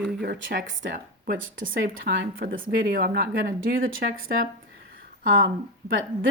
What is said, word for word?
your check step, which to save time for this video, I'm not going to do the check step. Um, but this